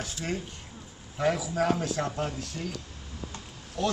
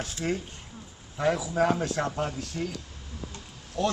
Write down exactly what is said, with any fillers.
θα έχουμε άμεσα απάντηση.